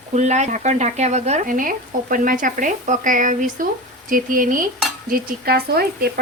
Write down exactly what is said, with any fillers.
ખુલ્લા ઢાંકણ ઢાંક્યા વગર એને ઓપનમાં જ આપણે પકાવીશું, જેથી એની જે ચીકાશ હોય તે પણ